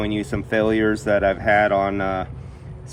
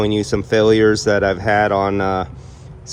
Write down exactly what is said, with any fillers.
Showing you some failures that I've had on uh,